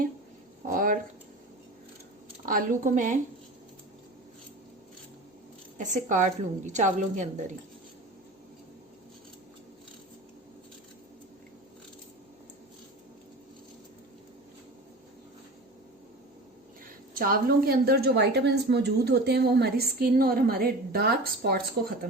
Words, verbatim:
और आलू को मैं ऐसे काट लूंगी चावलों के अंदर ही। चावलों के अंदर जो विटामिन्स मौजूद होते हैं वो हमारी स्किन और हमारे डार्क स्पॉट्स को खत्म